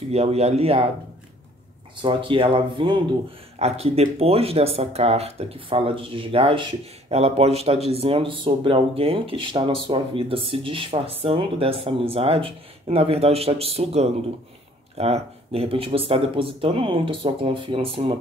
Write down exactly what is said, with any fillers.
fiel e aliado. Só que ela vindo aqui depois dessa carta que fala de desgaste, ela pode estar dizendo sobre alguém que está na sua vida se disfarçando dessa amizade e na verdade está te sugando, tá? De repente você está depositando muito a sua confiança em uma